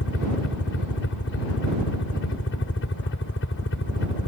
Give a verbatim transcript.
(no speech)